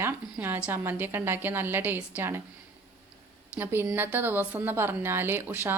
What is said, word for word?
ചമ്മന്തിയൊക്കെ ഉണ്ടാക്കിയാൽ നല്ല ടേസ്റ്റാണ്. അപ്പോൾ ഇന്നത്തെ ദിവസം എന്ന് പറഞ്ഞാൽ ഉഷാർ